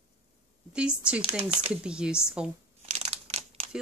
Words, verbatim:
These two things could be useful.